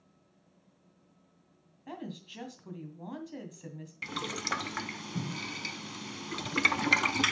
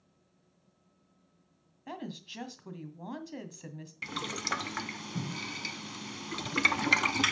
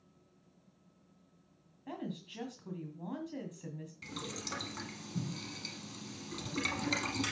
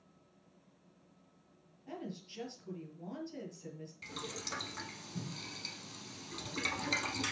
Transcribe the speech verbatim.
That is just what he wanted, said Miss